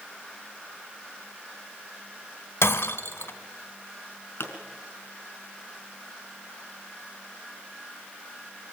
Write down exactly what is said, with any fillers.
(no speech)